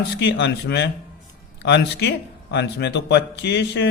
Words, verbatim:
अंश की अंश में अंश की अंश में तो पच्चीस